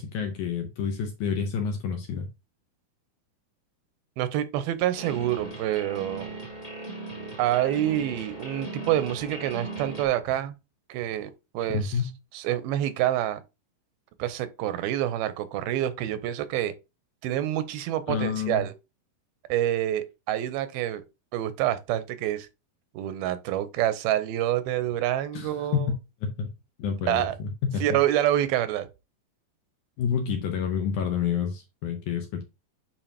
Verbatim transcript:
música que tú dices debería ser más conocida? No estoy, no estoy tan seguro, pero hay un tipo de música que no es tanto de acá, que Ujú. pues es mexicana, creo que es corridos o narcocorridos, que yo pienso que tienen muchísimo Ah, potencial. Eh, hay una que me gusta bastante que es Una troca salió de Durango. no puedes. Ah, sí, ya lo, ya lo ubica, ¿verdad? Un poquito, tengo un par de amigos eh, que escuchan.